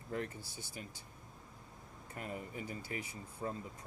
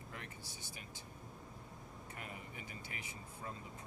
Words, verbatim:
very consistent kind of indentation from the